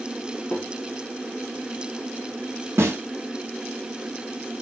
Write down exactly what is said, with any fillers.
(no speech)